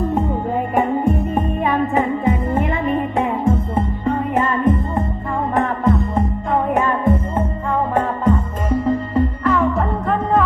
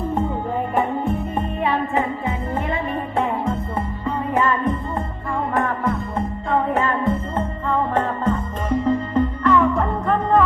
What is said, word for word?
อยู่ด้วยกันดีๆยามฉันจะหนีและมีแต่ความสุขเอาอย่ามีทุกข์เข้ามาปะปนเอาอย่ามีทุกข์เข้ามาปะปนเอาคนคน